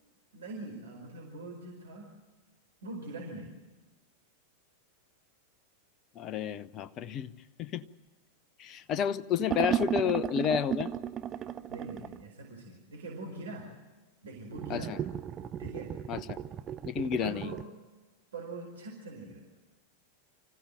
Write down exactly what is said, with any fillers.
नहीं मतलब वो जो था वो गिरा ही नहीं। अरे बाप रे। अच्छा, उस उसने पैराशूट लगाया होगा। नहीं नहीं नहीं ऐसा कुछ नहीं, देखिए वो गिरा, देखिए वो गिरा, अच्छा। ठीक है, अच्छा, लेकिन गिरा पर वो नहीं। पर वो छत से नहीं गिरा।